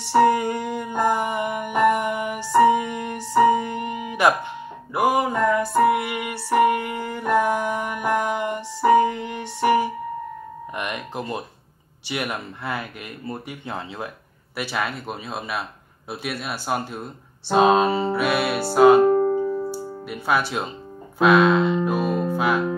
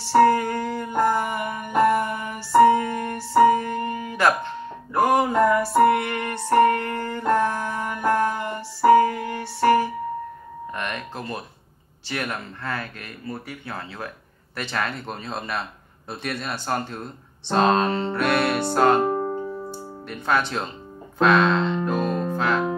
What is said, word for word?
si la la si si đập, đô la si si la la si si. Đấy, câu một chia làm hai cái mô típ nhỏ như vậy. Tay trái thì gồm những hợp âm nào? Đầu tiên sẽ là son thứ son, rê, son. Đến pha trưởng phá, đô, pha.